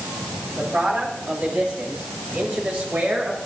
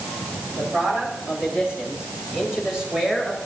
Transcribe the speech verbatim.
the product of the addition into the square of